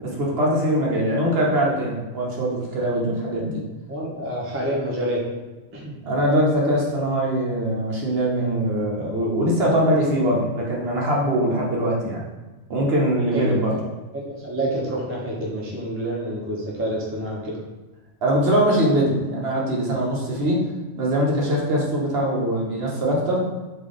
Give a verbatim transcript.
بس توقعت اسيب المجال، يعني ممكن ارجع له تاني وامشي برضه في الكلاود والحاجات دي. وانت حاليا في مجال ايه؟ انا دلوقتي ذكاء اصطناعي، ماشين ليرنينج، ولسه يعتبر بادئ فيه برضه، لكن انا حابه لحد دلوقتي يعني، وممكن ايه اللي ليميتد برضه. إيه اللي خلاك تروح ناحية الماشين ليرنينج والذكاء الاصطناعي وكده؟ انا كنت زمان ماشي امبيدد، يعني انا قعدت يجي سنه ونص فيه، بس زي ما انت كده شايف كده السوق بتاعه بينفر اكتر.